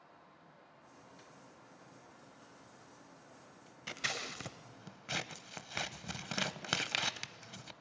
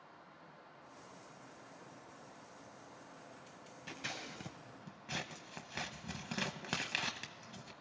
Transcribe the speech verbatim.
(no speech)